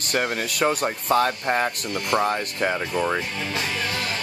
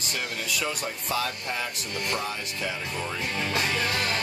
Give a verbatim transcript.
Seven. It shows like five packs in the prize category.